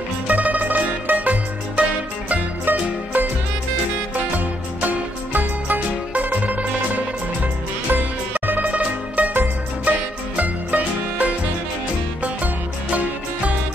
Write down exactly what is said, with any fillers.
(no speech)